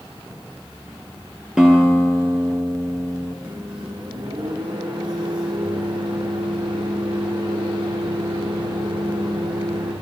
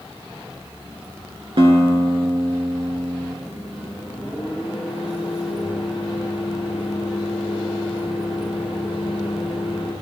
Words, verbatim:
(no speech)